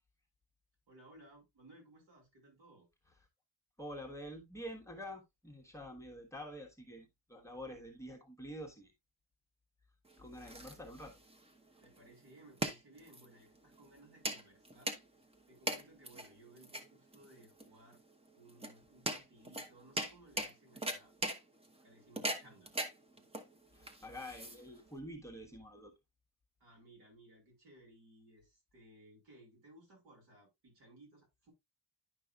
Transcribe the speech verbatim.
Hola, hola, Manuel, ¿cómo estás? ¿Qué tal todo? Hola Abdel, bien acá, eh, ya medio de tarde, así que los labores del día cumplidos y con ganas de conversar un rato. Me parece bien, me parece bien. Bueno, ya que estás con ganas de conversar, te comento que, bueno, yo vengo justo de jugar un, un partidito, no sé cómo le dicen allá, acá le decimos changa. Acá el, el fulbito le decimos nosotros. Ah, mira, mira, qué chévere. Y este, ¿qué? ¿Te gusta jugar? O sea, pichanguitos,